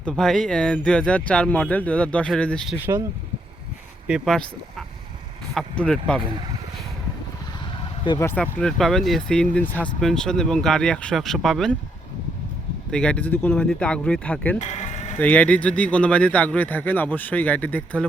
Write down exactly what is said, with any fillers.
তো ভাই দুই হাজার চার মডেল দুই হাজার দশের registration, papers up to date পাবেন পেপারস আপ টু ডেট পাবেন এসি, ইঞ্জিন, সাসপেনশন এবং গাড়ি একশো একশো পাবেন। তো এই গাড়িটি যদি কোনো ভাই নিতে আগ্রহী থাকেন তো এই গাড়িটি যদি কোনো ভাই নিতে আগ্রহী থাকেন অবশ্যই গাড়িটি দেখতে হলে